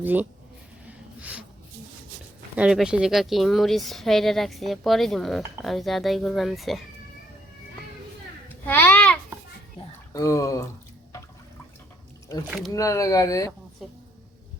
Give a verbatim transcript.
আর এই পাশে যে কাকি মরিচ ফাইরা রাখছে পরে দিব আর যে আদাই গরু আনছে হ্যাঁ ও ঠিক না লাগারে